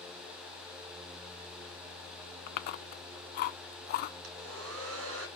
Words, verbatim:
(no speech)